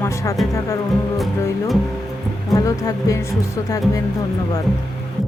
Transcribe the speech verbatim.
আমার সাথে থাকার অনুরোধ রইল। ভালো থাকবেন, সুস্থ থাকবেন। ধন্যবাদ।